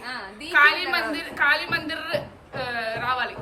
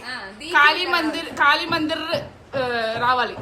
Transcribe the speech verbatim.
కాళీ మందిర్ కాళీ మందిర్ రావాలి.